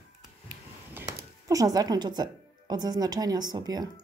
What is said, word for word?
Można zacząć od, od zaznaczenia sobie